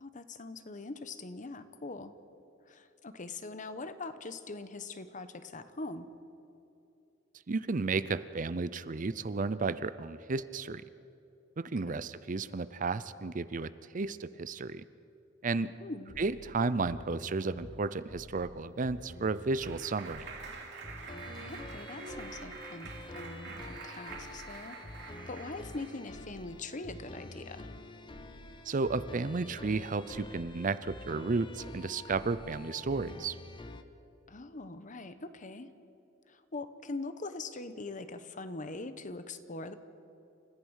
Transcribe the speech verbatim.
Oh, that sounds really interesting. Yeah, cool. Okay, so now what about just doing history projects at home? So you can make a family tree to learn about your own history. Cooking Okay. recipes from the past can give you a taste of history. And Hmm. create timeline posters of important historical events for a visual summary. Okay, that sounds like fun, fun little tasks there. But why is making a family tree a good idea? So, a family tree helps you connect with your roots and discover family stories. Oh, right. Okay. Well, can local history be like a fun way to explore the